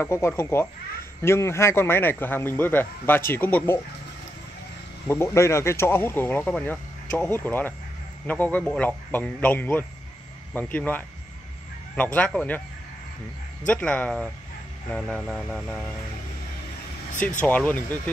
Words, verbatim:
có con không có. Nhưng hai con máy này cửa hàng mình mới về và chỉ có một bộ. Một bộ đây là cái chõ hút của nó các bạn nhá. Chõ hút của nó này. Nó có cái bộ lọc bằng đồng luôn, bằng kim loại. Lọc rác các bạn nhá. Rất là là là là là, là xịn xò luôn cái, cái